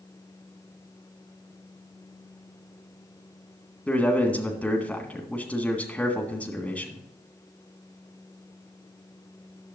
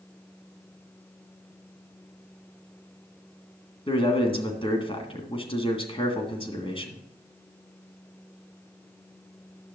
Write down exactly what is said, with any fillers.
There is evidence of a third factor, which deserves careful consideration.